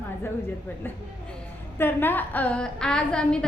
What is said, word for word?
माझा उजेड पडला. तर ना आज आम्ही